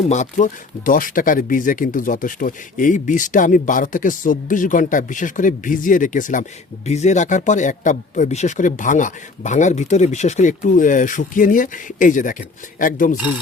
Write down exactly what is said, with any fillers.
মাত্র দশ টাকার বীজে কিন্তু যথেষ্ট। এই বীজটা আমি বারো থেকে চব্বিশ ঘন্টা বিশেষ করে ভিজিয়ে রেখেছিলাম। ভিজিয়ে রাখার পর একটা বিশেষ করে ভাঙা ভাঙার ভিতরে বিশেষ করে একটু শুকিয়ে নিয়ে এই যে দেখেন একদম